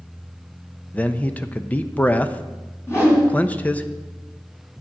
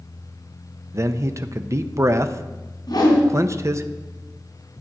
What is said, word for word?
Then he took a deep breath, clenched his